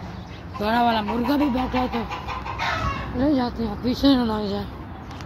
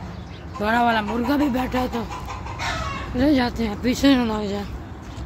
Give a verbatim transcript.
बड़ा वाला मुर्गा भी बैठा है तो ले जाते हैं, पीछे ना लग जाए।